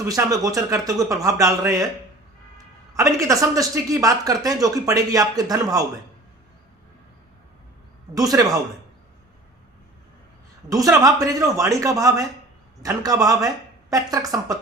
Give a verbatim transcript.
दिशा में गोचर करते हुए प्रभाव डाल रहे हैं। अब इनकी दशम दृष्टि की बात करते हैं, जो कि पड़ेगी आपके धन भाव में, दूसरे भाव में। दूसरा भाव प्रियजनों वाणी का भाव है, धन का भाव है, पैतृक संपत्ति